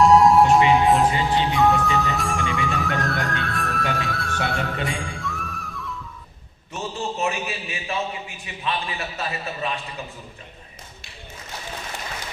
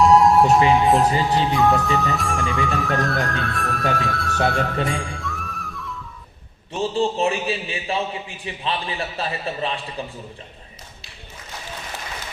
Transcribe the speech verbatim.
पुष्पेन कोल्हे जी भी उपस्थित हैं और निवेदन करूंगा कि उनका भी स्वागत करें। दो दो कौड़ी के नेताओं के पीछे भागने लगता है तब राष्ट्र कमजोर हो जाता है।